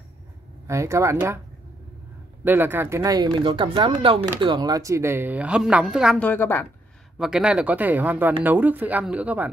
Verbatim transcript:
Đấy các bạn nhé. Đây là cái này mình có cảm giác lúc đầu mình tưởng là chỉ để hâm nóng thức ăn thôi các bạn. Và cái này là có thể hoàn toàn nấu được thức ăn nữa các bạn.